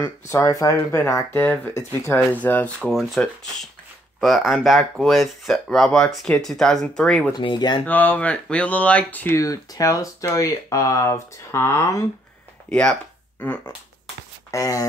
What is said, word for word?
Sorry if I haven't been active. It's because of school and such. But I'm back with Roblox Kid two thousand three with me again. Hello, we would like to tell the story of Tom. Yep. And